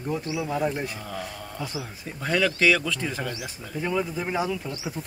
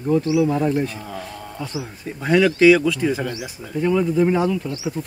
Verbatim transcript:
गवत उलं मारायला अशी असं भयानक ते गोष्टी सगळ्यात जास्त त्याच्यामुळे जमीन अजून थोडा